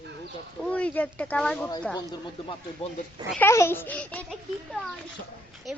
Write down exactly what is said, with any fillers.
ওই যে একটা কালা কুত্তা বন্ধের মধ্যে মাত্র বন্ধের এটা কি করে